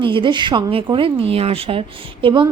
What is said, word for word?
নিজেদের সঙ্গে করে নিয়ে আসার এবং